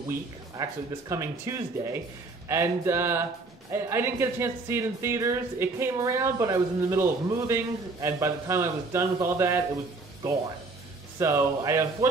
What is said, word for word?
week, actually this coming Tuesday, and uh, I, I didn't get a chance to see it in theaters. It came around, but I was in the middle of moving, and by the time I was done with all that, it was gone. So I unfortunately